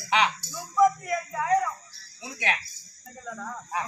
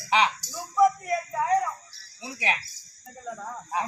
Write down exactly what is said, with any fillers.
முப்பத்தி எட்டாயிரம் உனக்கு